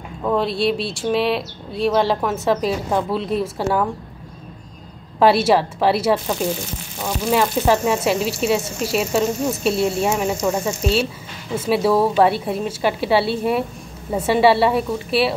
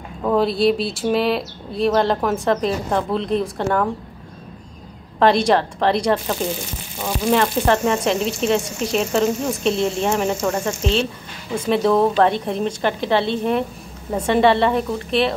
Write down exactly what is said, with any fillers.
और ये बीच में ये वाला कौन सा पेड़ था, भूल गई उसका नाम, पारिजात, पारिजात का पेड़ है। और मैं आपके साथ में आज सैंडविच की रेसिपी शेयर करूंगी। उसके लिए लिया है मैंने थोड़ा सा तेल, उसमें दो बारीक हरी मिर्च काट के डाली है, लहसुन डाला है कूट के,